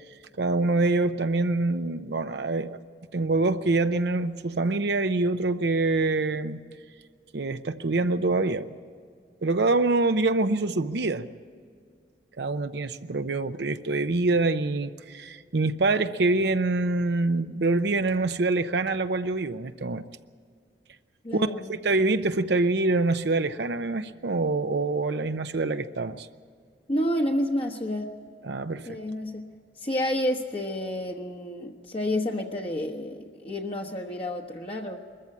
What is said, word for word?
Cada uno de ellos también, bueno, hay- tengo dos que ya tienen su familia y otro que, que está estudiando todavía. Pero cada uno, digamos, hizo sus vidas. Cada uno tiene su propio proyecto de vida y, y mis padres que viven, pero viven en una ciudad lejana a la cual yo vivo en este momento. ¿Tú dónde Claro. fuiste a vivir? ¿Te fuiste a vivir en una ciudad lejana, me imagino, o, o en la misma ciudad en la que estabas? No, en la misma ciudad. Ah, Eh, perfecto. no sé. Sí hay este, sí hay esa meta de irnos a vivir a otro lado.